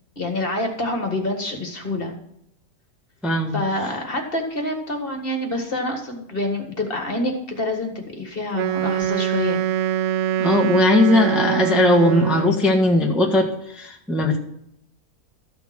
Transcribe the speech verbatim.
يعني العيا بتاعهم ما بيبانش بسهولة. فاهم. فحتى الكلام طبعا يعني، بس انا اقصد يعني بتبقى عينك كده لازم تبقي فيها ملاحظة شوية. اه، وعايزة أسأل، هو معروف يعني إن القطط ما